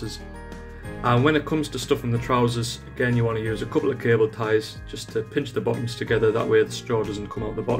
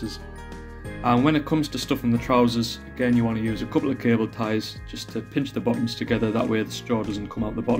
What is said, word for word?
And when it comes to stuffing the trousers, again you want to use a couple of cable ties just to pinch the bottoms together, that way the straw doesn't come out the bottom.